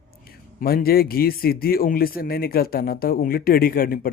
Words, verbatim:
म्हणजे घी सीधी उंगली से नहीं निकलता ना, तो उंगली टेढ़ी करनी पड़ती।